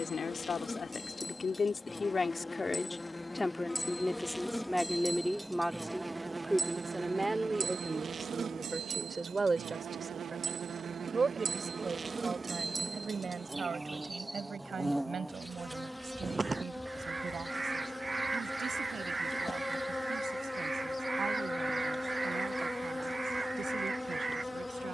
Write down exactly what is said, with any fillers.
in Aristotle's Ethics to be convinced that he ranks courage, temperance, magnificence, magnanimity, modesty, prudence, and a manly openness among the virtues, as well as justice and virtue. Nor could it be supposed at all times in every man's power to attain every kind of mental, more than exterior beauties and good offices. He was dissipated his wealth in caprice expenses, idle